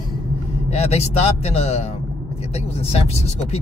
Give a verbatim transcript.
Yeah, they stopped in a, I think it was in San Francisco. People